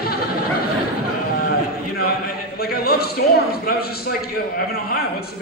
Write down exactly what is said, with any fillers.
Uh, you know, I, like I love storms, but I was just like, yo, I'm in Ohio. What's the